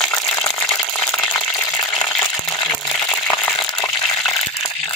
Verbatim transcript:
(no speech)